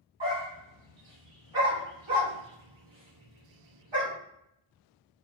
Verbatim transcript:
(no speech)